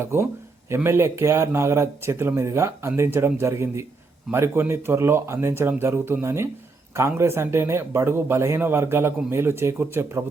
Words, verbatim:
MLA KR Nagaraj చేతుల మీదుగా అందించడం జరిగింది. మరికొన్ని త్వరలో అందించడం జరుగుతుందని, కాంగ్రెస్ అంటేనే బడుగు బలహీన వర్గాలకు మేలు చేకూర్చే ప్రభుత్వం